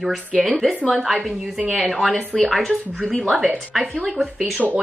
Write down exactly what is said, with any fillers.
your skin. This month I've been using it and honestly, I just really love it. I feel like with facial oil